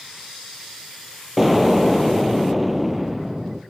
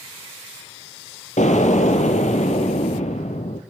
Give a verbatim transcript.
(no speech)